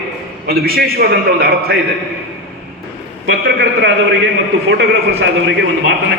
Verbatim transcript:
ಒಂದು ವಿಶೇಷವಾದಂಥ ಒಂದು ಅರ್ಥ ಇದೆ. ಪತ್ರಕರ್ತರಾದವರಿಗೆ ಮತ್ತು ಫೋಟೋಗ್ರಾಫರ್ಸ್ ಆದವರಿಗೆ ಒಂದು ಮಾತನ್ನು